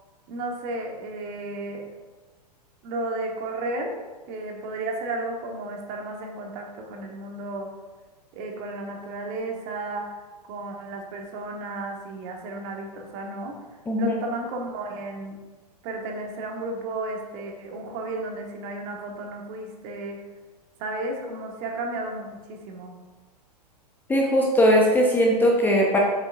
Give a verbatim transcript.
no sé, eh, lo de correr eh, podría ser algo como estar más en contacto con el mundo, eh, con la naturaleza, con las personas y hacer un hábito sano. Uh-huh. Lo toman como en pertenecer a un grupo, este, un hobby en donde si no hay una foto no fuiste, ¿sabes? Como si ha cambiado muchísimo. Sí, justo, es que siento que para